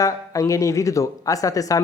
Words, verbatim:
અંગેની વિગતો આ સાથે સામે